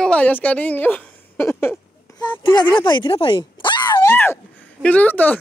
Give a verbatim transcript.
No vayas, cariño. Tira, tira para ahí, tira para ahí. ¡Qué susto!